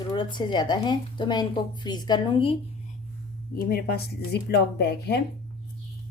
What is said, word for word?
ज़रूरत से ज़्यादा हैं तो मैं इनको फ्रीज़ कर लूँगी। ये मेरे पास जिप लॉक बैग है।